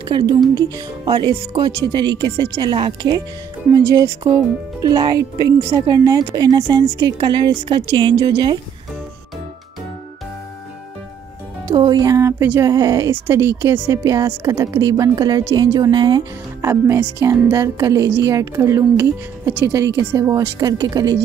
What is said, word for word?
कर दूंगी और इसको अच्छे तरीके से चला के मुझे इसको लाइट पिंक सा करना है, तो इन अ सेंस कि कलर इसका चेंज हो जाए। तो यहाँ पे जो है इस तरीके से प्याज का तकरीबन कलर चेंज होना है। अब मैं इसके अंदर कलेजी ऐड कर लूँगी, अच्छी तरीके से वॉश करके कलेजी